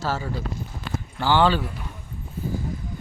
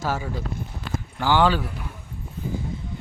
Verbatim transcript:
తారుడు నాలుగు